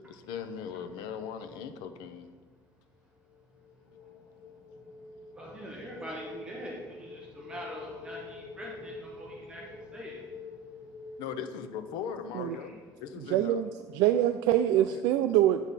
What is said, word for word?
Experiment with marijuana and cocaine. Well, yeah, everybody do that. It's just a matter of now he ain't president no more. He can actually say it. No, this was before Mario. This was J F K is still doing